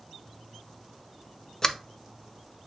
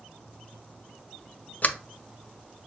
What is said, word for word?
(no speech)